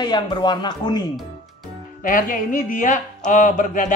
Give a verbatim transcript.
yang berwarna kuning. Lehernya ini dia uh, bergradasi.